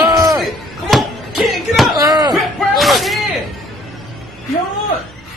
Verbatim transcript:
Uh, Come on, kid, get up. Uh, Grab my hand. Come on.